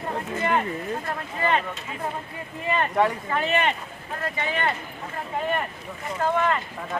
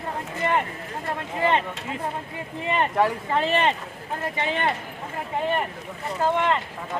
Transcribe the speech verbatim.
चालीस चालीस पंद्रह चालीस पंद्रह चालीस सत्तावन